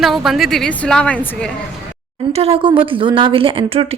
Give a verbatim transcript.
ನಾವು ಬಂದಿದ್ದೀವಿ ಸುಲಾ ವೈನ್ಸ್ಗೆ. ಎಂಟರ್ ಆಗೋ ಮೊದಲು ನಾವಿಲ್ಲಿ ಎಂಟ್ರೋ